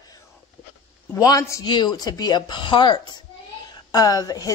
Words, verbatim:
wants you to be a part of his